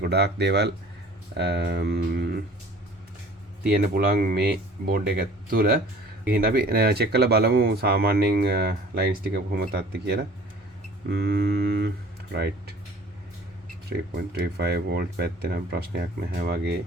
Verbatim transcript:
ගොඩාක් දේවල් තියෙන්න පුළුවන් මේ බෝඩ් එක තුල. ඉතින් අපි චෙක් කරලා බලමු සාමාන්‍යයෙන් ලයින්ස් ටික කොහොමද තත්ති කියලා. ම් right three point three five volt පැත්තේ නම් ප්‍රශ්නයක් නැහැ වගේ.